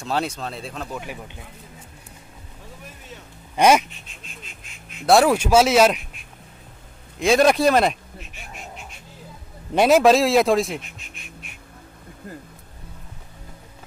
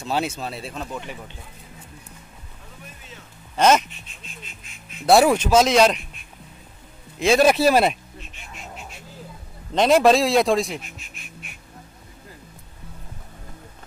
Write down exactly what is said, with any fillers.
सामान ही सामान है, देखो ना बोतलें बोतलें हैं, दारू छुपा ली यार, ये तो रखी है मैंने, नहीं नहीं भरी हुई है थोड़ी सी।